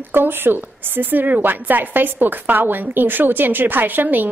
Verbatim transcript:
公署十四日晚在 Facebook 发文引述建制派声明。